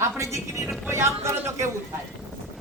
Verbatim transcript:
આપણી દીકરીને કોઈ આમ કરે તો કેવું થાય?